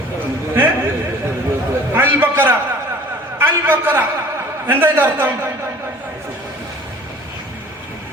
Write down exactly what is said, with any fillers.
അൽ ബഖറ അൽ ബഖറ എന്താ ഇതിന്റെ അർത്ഥം?